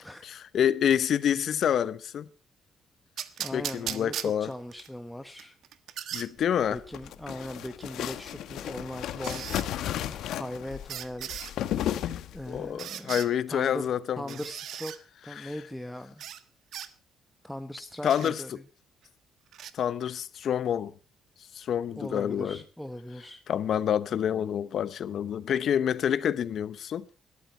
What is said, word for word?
E, A C/D C sever misin? Back Aynen in onu da Black çok falan. çalmışlığım var. Ciddi mi? Back in, aynen Back in Black Shooting All Night Long, Highway to Hell, O ee, Highway to Hell Thunder, zaten. Thunderstruck neydi ya? Thunderstruck mıydı? Thunderst Thunderstorm ol. Strong'du galiba. Olabilir, olabilir. Tam ben de hatırlayamadım o parçanın adını. Peki Metallica dinliyor musun?